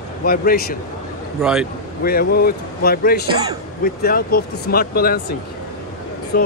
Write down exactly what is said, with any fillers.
vibration. Right. We avoid vibration with the help of the smart balancing.